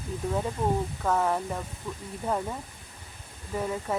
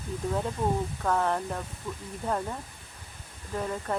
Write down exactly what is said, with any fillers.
ഇതുവരെ പൂ എന്താ ഇതാണ് ഇതുവരെ